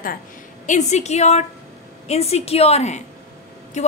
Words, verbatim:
है, insecure insecure हैं कि वो